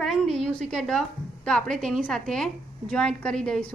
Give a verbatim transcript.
કરેંગે you सी के ड तो આપણે તેની સાથે જોઈન્ટ કરી દઈશું।